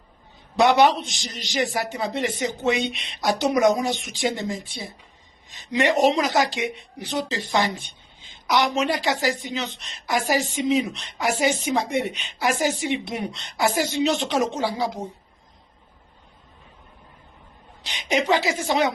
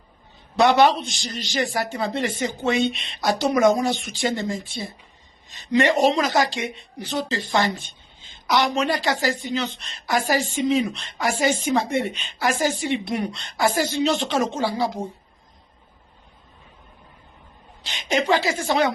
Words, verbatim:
Baba ko diriger ça te mabele c'est quoi atombola on a soutien de maintien mais au moins que nous te fandi a mona ka sa sinyoso asa simino asa simabele asa silibumu asa sinyoso kalokola ngabo et puis qu'est-ce que ça